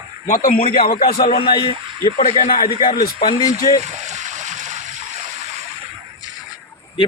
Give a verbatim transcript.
మొత్తం మునిగే అవకాశాలు ఉన్నాయి. ఇప్పటికైనా అధికారులు స్పందించి